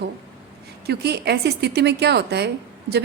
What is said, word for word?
हो, क्योंकि ऐसी स्थिति में क्या होता है, जब